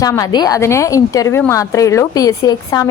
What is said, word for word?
വിളിച്ചാൽ മതി. അതിന് ഇൻ്റർവ്യൂ മാത്രമേ ഉള്ളൂ. P S C exam